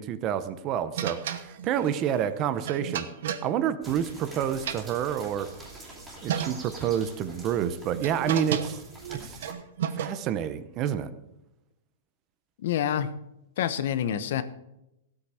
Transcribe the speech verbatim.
two thousand twelve. So apparently she had a conversation. I wonder if Bruce proposed to her or if she proposed to Bruce. But yeah, I mean, it's, it's fascinating, isn't it? Yeah, fascinating in a sense.